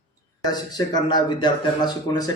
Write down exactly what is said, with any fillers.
त्या शिक्षकांना विद्यार्थ्यांना शिकवण्यासाठी